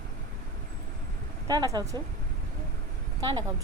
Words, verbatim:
કાંડા ખાવ છો? કાંડા ખાવ છો?